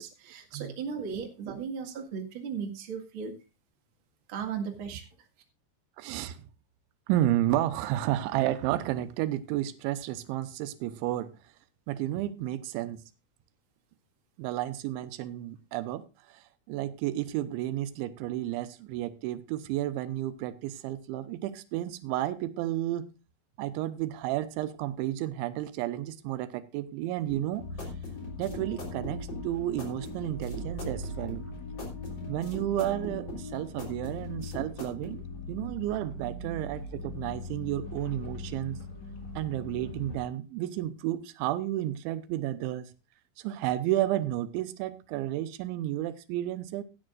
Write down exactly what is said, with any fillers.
So, in a way, loving yourself literally makes you feel calm under pressure. Hmm, wow, I had not connected it to stress responses before, but you know, it makes sense. The lines you mentioned above, like uh, if your brain is literally less reactive to fear when you practice self love, it explains why people I thought with higher self compassion handle challenges more effectively, and you know, that really connects to emotional intelligence as well. When you are self aware and self loving, you know, you are better at recognizing your own emotions and regulating them, which improves how you interact with others. So, have you ever noticed that correlation in your experiences?